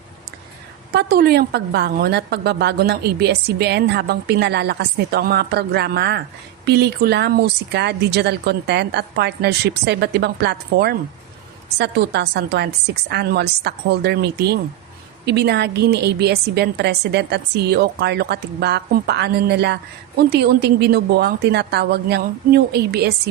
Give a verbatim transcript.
Patuloy ang pagbangon at pagbabago ng A B S C B N habang pinalalakas nito ang mga programa, pelikula, musika, digital content at partnership sa iba't ibang platform. Sa two thousand twenty-six Annual Stockholder Meeting, ibinahagi ni A B S C B N President at C E O Carlo Catigba kung paano nila unti-unting binubuo ang tinatawag niyang New A B S C